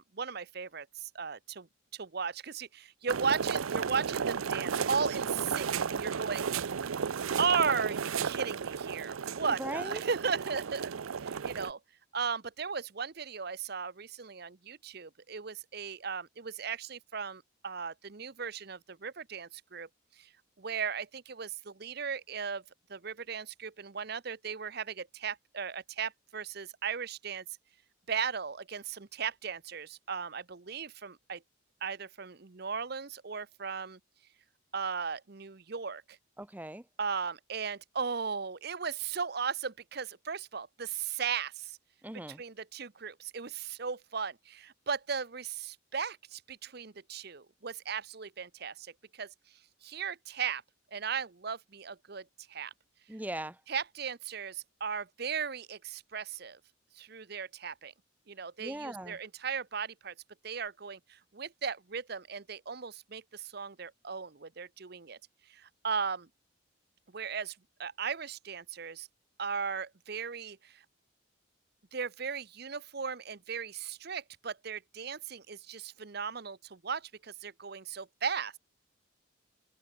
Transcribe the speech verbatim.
one of my favorites, uh, to to watch 'cause you you're watching you're watching them dance all in sync, and you're going, "Are you kidding me here? What Right? the" you know? Um, but there was one video I saw recently on YouTube. It was a, um it was actually from, uh, the new version of the Riverdance group, where I think it was the leader of the Riverdance group and one other, they were having a tap uh, a tap versus Irish dance battle against some tap dancers, um, I believe from I either from New Orleans or from, uh, New York. Okay. Um, and, oh, it was so awesome because, first of all, the sass Mhm. between the two groups, it was so fun, but the respect between the two was absolutely fantastic because here tap and I love me a good tap. Yeah. Tap dancers are very expressive through their tapping, you know, they use their Yeah. entire body parts, but they are going with that rhythm, and they almost make the song their own when they're doing it. Um, whereas, uh, Irish dancers are very they're very uniform and very strict, but their dancing is just phenomenal to watch because they're going so fast.